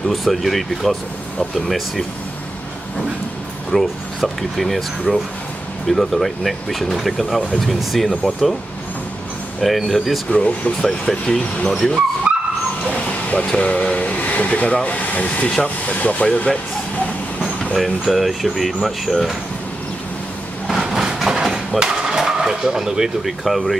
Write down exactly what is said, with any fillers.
do surgery because of the massive growth, subcutaneous growth below the right neck, which has been taken out, as you can see in the bottle. And uh, this growth looks like fatty nodules, but uh, you can take it out and stitch up at Toa Vets, and uh, it should be much, uh, much better on the way to recovery.